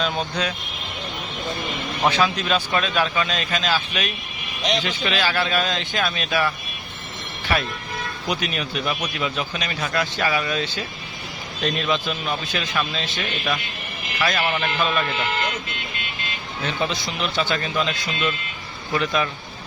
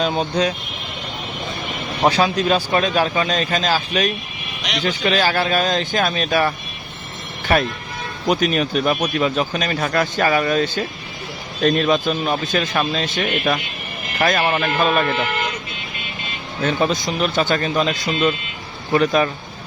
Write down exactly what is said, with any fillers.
মধ্যে অশান্তি বিরাজ করে, যার কারণে এখানে আসলেই বিশেষ করে আগারগাঁওয়ে এসে আমি এটা খাই প্রতিনিয়ত বা প্রতিবার। যখন আমি ঢাকা আসছি আগারগাঁওয়ে এসে এই নির্বাচন অফিসের সামনে এসে এটা খাই, আমার অনেক ভালো লাগে এটা। দেখেন কত সুন্দর, চাচা কিন্তু অনেক সুন্দর করে তার